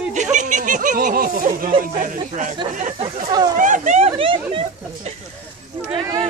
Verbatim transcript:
Oh, not in that attraction.